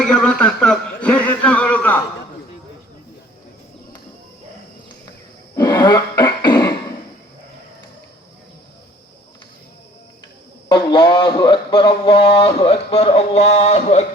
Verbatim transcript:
আমরা থাকতাম সে চেষ্টা করুক না। আল্লাহু আকবার, আল্লাহু আকবার, আল্লাহু আকবার।